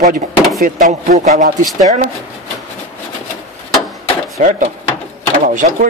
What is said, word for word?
Pode afetar um pouco a lata externa. Certo? Olha lá, eu já cortei.